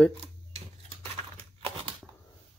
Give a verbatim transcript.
it.